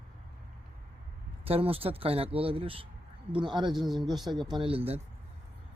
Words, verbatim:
Termostat kaynaklı olabilir. Bunu aracınızın gösterge panelinden